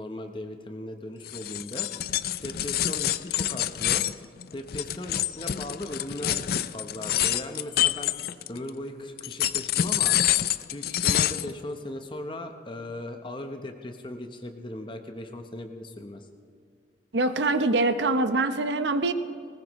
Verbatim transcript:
normal D vitaminine dönüşmediğinde depresyon riski çok artıyor. Depresyon riskine bağlı ölümler çok fazla artıyor. Yani mesela ben ömür boyu kışı seçtim ama büyük ihtimalle beş on sene sonra e, ağır bir depresyon geçirebilirim. Belki beş on sene bile sürmez. Yok kanki, gerek kalmaz. Ben seni hemen bir